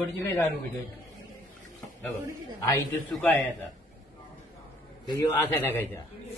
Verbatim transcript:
थोडीशी नाही दारू पिठे हा इथे चुका आहे आता ते असा टाकायचा